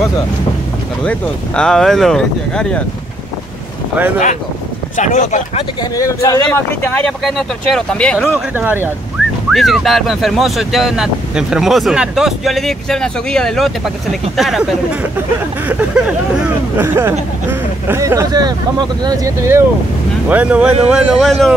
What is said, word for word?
Cosa, saluditos. Ah, bueno. Cristian Arias. Bueno. Saludos. Antes que se me llegue el video. Saludemos a Cristian Arias porque es nuestro chero también. Saludos, Cristian Arias. Dice que estaba algo enfermoso. Una, ¿Enfermoso? Una tos. Yo le dije que hiciera una soguilla de lote para que se le quitara, pero... Entonces, vamos a continuar el siguiente video. Bueno, bueno, bueno, bueno.